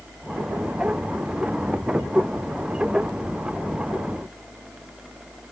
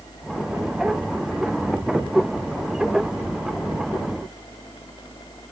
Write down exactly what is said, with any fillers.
(no speech)